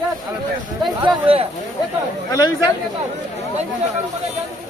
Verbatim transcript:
Hello, sir.